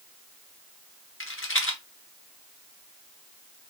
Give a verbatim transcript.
(no speech)